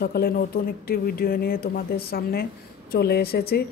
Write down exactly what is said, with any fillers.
সকালে নতুন একটি ভিডিও নিয়ে তোমাদের সামনে চলে এসেছি।